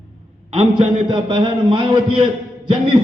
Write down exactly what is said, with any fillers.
आमच्या नेत्या बहन मायावती आहेत ज्यांनी